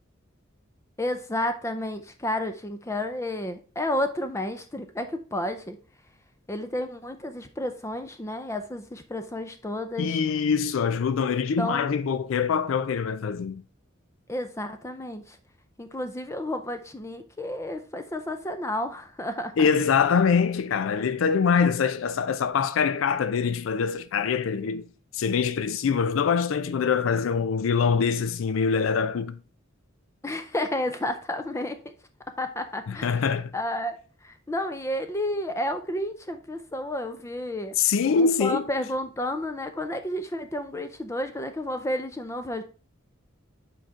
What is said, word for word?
Exatamente, cara, o Jim Carrey é outro mestre, como é que pode? Ele tem muitas expressões, né? E essas expressões todas E isso ajudam ele demais em estão qualquer papel que ele vai fazer. exatamente. Inclusive o Robotnik foi sensacional. Exatamente, cara. Ele tá demais. Essa, essa, essa parte caricata dele de fazer essas caretas, de ser bem expressivo, ajuda bastante quando ele vai fazer um vilão desse assim, meio lelé da cuca. Exatamente. Ah, não, e ele é o Grinch, a pessoa. Eu vi Sim, um fã sim. perguntando, né? Quando é que a gente vai ter um Grinch dois? Quando é que eu vou ver ele de novo? Eu,